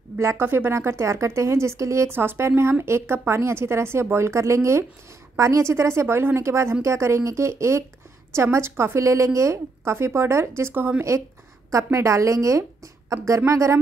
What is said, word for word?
Black coffee बनाकर तैयार करते हैं, जिसके लिए एक सॉस पैन में हम एक कप पानी अच्छी तरह से बॉईल कर लेंगे। पानी अच्छी तरह से बॉईल होने के बाद हम क्या करेंगे कि एक चम्मच कॉफ़ी ले लेंगे, कॉफ़ी पाउडर, जिसको हम एक कप में डाल लेंगे। अब गर्मा गर्म